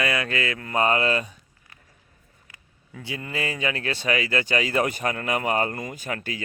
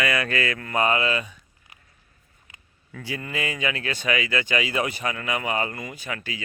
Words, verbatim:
ਆ ਕਿ ਮਾਲ ਜਿੰਨੇ ਜਾਣੀ ਕਿ ਸਾਈਜ਼ ਦਾ ਚਾਹੀਦਾ ਉਹ ਛਾਨਣਾ ਮਾਲ ਨੂੰ ਛਾਂਟੀ